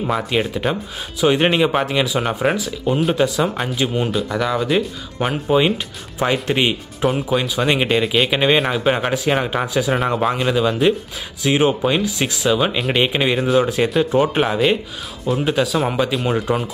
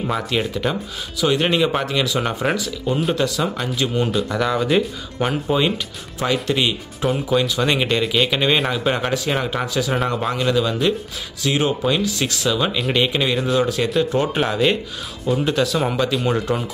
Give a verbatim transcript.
மாற்றி எடுத்துட்டோம். ஸோ இதில் நீங்கள் பார்த்தீங்கன்னு சொன்னால் ஃப்ரெண்ட்ஸ் ஒன்று தசம் அஞ்சு மூன்று அதாவது one point five three ton coins வந்து எங்கிட்ட இருக்குது. ஏற்கனவே நான் இப்போ கடைசியாக நாங்கள் டிரான்ஸ்லேஷனில் நாங்கள் வாங்கினது வந்து ஜீரோ பாயிண்ட் சிக்ஸ் செவன் எங்கிட்ட ஏற்கனவே இருந்ததோடு சேர்த்து டோட்டலாகவே ஒன்று தசம் ஐம்பத்தி மூணு டொன்